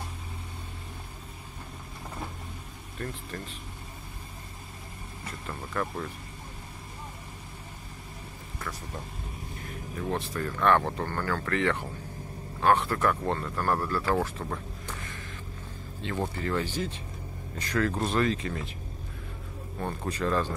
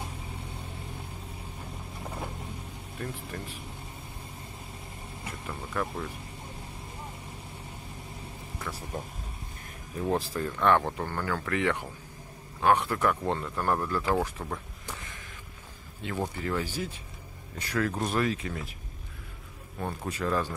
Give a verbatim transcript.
Тынц, тынц. Что-то там выкапывают. Красота. И вот стоит. А, вот он на нем приехал. Ах ты как, вон, это надо для того, чтобы его перевозить. Еще и грузовик иметь. Вон куча разных.